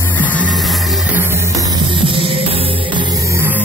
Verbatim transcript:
(no speech)